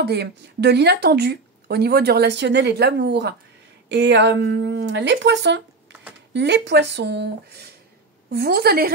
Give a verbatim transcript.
des, de l'inattendu au niveau du relationnel et de l'amour. Et euh, les poissons, les poissons, vous allez